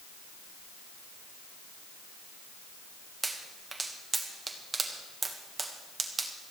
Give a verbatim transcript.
(no speech)